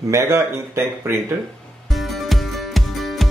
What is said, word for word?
Mega ink tank printer.